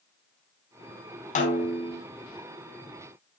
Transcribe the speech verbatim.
(no speech)